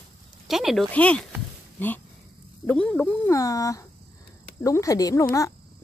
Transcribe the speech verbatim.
Trái này được ha. Nè, đúng đúng đúng thời điểm luôn đó.